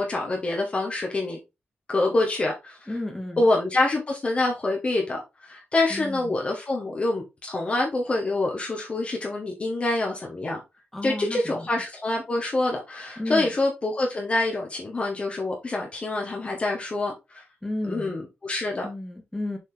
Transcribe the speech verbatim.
我找个别的方式给你隔过去。嗯嗯。我们家是不存在回避的，但是呢，嗯。我的父母又从来不会给我输出一种“你应该要怎么样”，就哦，就这种那很话是从来不会说的。所以嗯。说不会存在一种情况，就是我不想听了，他们还在说。嗯。嗯，不是的。嗯，嗯。